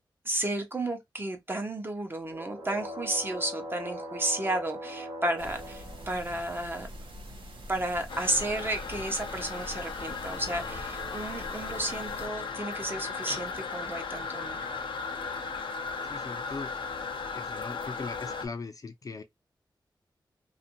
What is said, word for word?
ser como que tan duro, ¿no? Tan juicioso, tan enjuiciado para para para hacer que esa persona se arrepienta. O sea, un un lo siento tiene que ser suficiente cuando hay tanto amor. Sí, sobre todo eso, ¿no? Creo que la es clave decir que